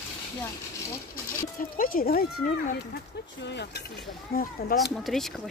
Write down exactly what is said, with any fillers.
Смотрите, давайте нужно. Смотрите, какой